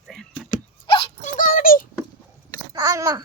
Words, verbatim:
Eh, tinggal di. Alma.